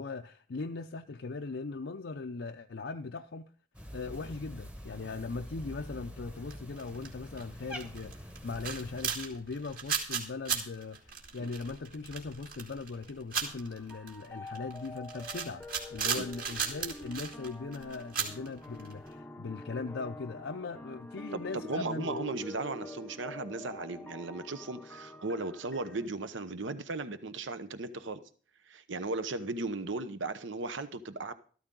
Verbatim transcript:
هو ليه الناس تحت الكباري؟ لان المنظر ال- العام بتاعهم آه، وحش جدا. يعني لما تيجي مثلا ت- تبص كده، او انت مثلا خارج آه، مع العيله مش عارف ايه، وبيبقى في وسط البلد آه، يعني لما انت بتمشي مثلا في وسط البلد ولا كده وبتشوف ال- ال- ال- الحالات دي، فانت بتزعل اللي هو ال- ازاي الناس سايبينها سايبينها بال- بالكلام ده او كده. اما في طب طب ناس هم هم فعلا. هم مش بيزعلوا على نفسهم، اشمعنى احنا بنزعل عليهم؟ يعني لما تشوفهم، هو لو تصور فيديو مثلا، الفيديوهات دي فعلا بقت منتشره على الانترنت خالص. يعني هو لو شاف فيديو من دول يبقى عارف ان هو حالته بتبقى